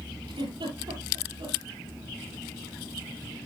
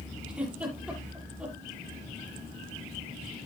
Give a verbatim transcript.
(no speech)